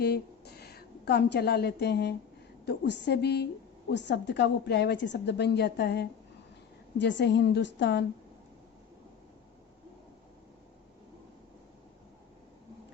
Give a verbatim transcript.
के काम चला लेते हैं तो उससे भी उस शब्द का वो पर्यायवाची शब्द बन जाता है। जैसे हिंदुस्तान,